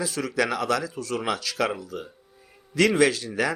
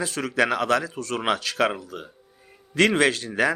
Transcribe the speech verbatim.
sürüklerine adalet huzuruna çıkarıldı. Din vecdinden